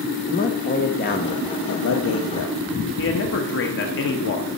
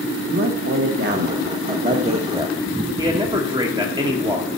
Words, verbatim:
Mutt pointed downward, above Gatesville. He had never drank at any water.